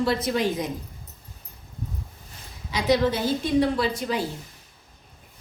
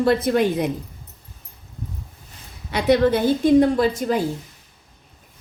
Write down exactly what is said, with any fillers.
नंबरची बाई झाली. आता बघा ही तीन नंबरची बाई आहे.